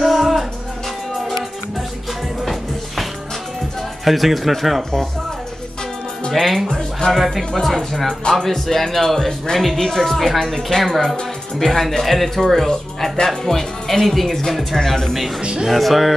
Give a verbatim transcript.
How do you think it's gonna turn out, Paul? Gang, how do I think what's gonna turn out? Obviously, I know if Randy Dietrich's behind the camera and behind the editorial, at that point, anything is gonna turn out amazing. Yes, sir.